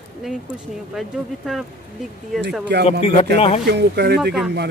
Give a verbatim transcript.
नहीं कुछ नहीं हो पाया, जो भी था लिख दिया सब। क्या घटना है, क्यों वो कह रहे थे कि